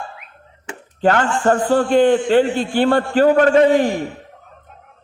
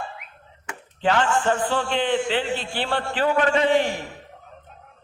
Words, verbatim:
क्या सरसों के तेल की कीमत क्यों बढ़ गई?